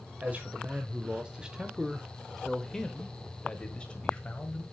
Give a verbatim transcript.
As for the man who lost his temper, tell him that it is to be found in